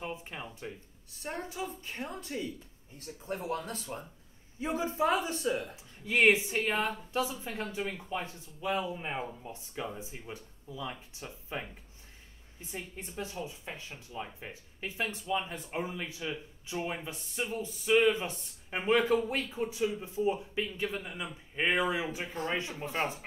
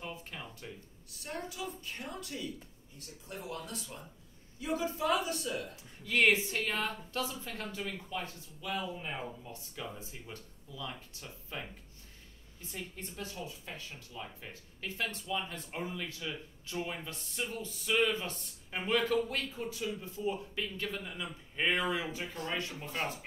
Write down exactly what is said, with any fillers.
Saratov County. Saratov County? He's a clever one, this one. Your good father, sir. Yes, he uh, doesn't think I'm doing quite as well now in Moscow as he would like to think. You see, he's a bit old-fashioned like that. He thinks one has only to join the civil service and work a week or two before being given an imperial decoration without